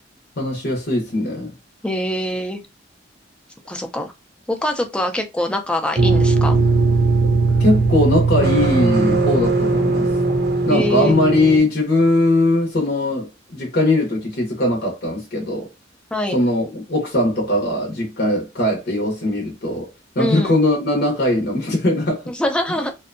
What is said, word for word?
話しやすいですね。へえ、そっかそっか。ご家族は結構仲がいいんですか？結構仲いい方だと思います。なんかあんまへえ、り自分、その、実家にいる時気づかなかったんですけど、はい。その奥さんとかが実家帰って様子見ると、なんでこうん。んなな仲いいのみたいな